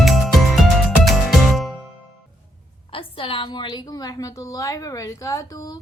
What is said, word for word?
अस्सलामुअलैकुम वरहमतुल्लाहि वबरकातुहू।